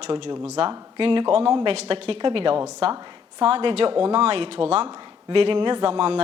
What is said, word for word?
çocuğumuza günlük on on beş dakika bile olsa sadece ona ait olan verimli zamanları